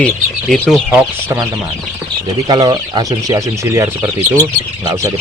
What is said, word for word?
itu hoax teman-teman. Jadi kalau asumsi-asumsi liar seperti itu nggak usah